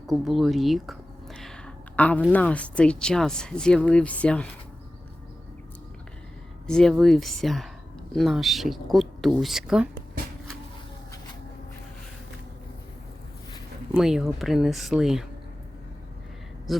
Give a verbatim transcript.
було рік, а в нас в цей час з'явився з'явився наш Котуська. Ми його принесли з